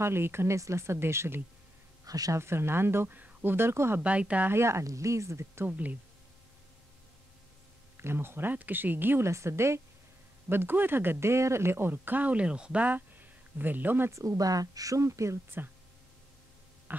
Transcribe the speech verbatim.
להיכנס לשדה שלי. חשב פרננדו, ובדרכו הביתה היה עליז וטוב לב. למחרת, כשהגיעו לשדה, בדקו את הגדר לאורכה ולרוחבה, ולא מצאו בה שום פרצה.